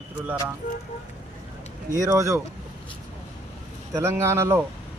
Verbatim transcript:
మిత్రులారా, ఈరోజు తెలంగాణలో